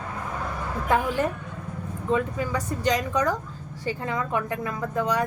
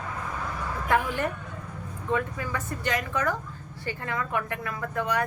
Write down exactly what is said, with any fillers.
তাহলে gold membership join করো, সেখানে আমার কন্ট্যাক্ট নাম্বার দেওয়া